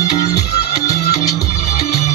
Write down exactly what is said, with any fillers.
(no speech)